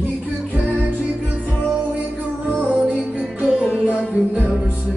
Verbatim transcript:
He could catch, he could throw, he could run, he could go like you've never seen.